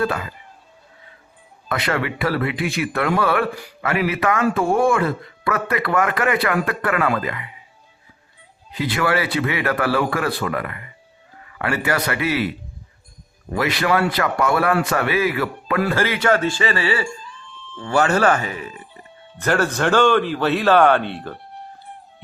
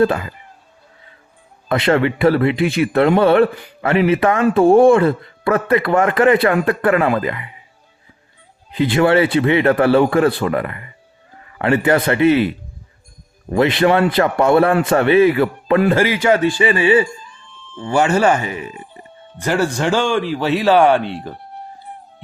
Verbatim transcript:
आहे. अशा विठ्ठल भेटीची तळमळ आणि नितांत ओढ प्रत्येक वारकऱ्याच्या अंतःकरणामध्ये आहे. ही जिव्हाळ्याची भेट आता लवकरच होणार आहे आणि त्यासाठी वैष्णवांच्या पावलांचा वेग पंढरीच्या दिशेने वाढला आहे. झडझडणी वहिला निग